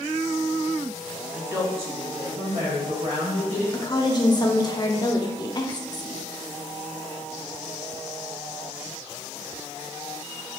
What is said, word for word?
Adopted from merry-go-round will do. A cottage in some retired village would be ecstasy.